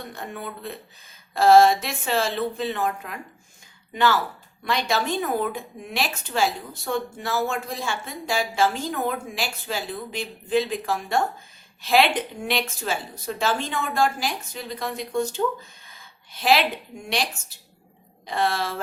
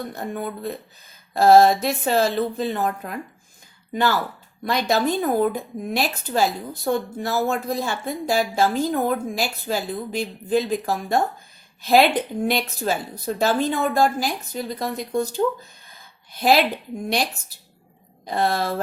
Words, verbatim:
uh, node will, uh, this uh, loop will not run. Now my dummy node next value, so now what will happen, that dummy node next value be, will become the head next value. So dummy node dot next will becomes equals to head next uh,